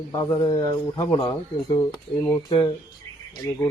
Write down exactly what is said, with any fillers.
বাজারে উঠাবো না, কিন্তু এই মুহূর্তে আমি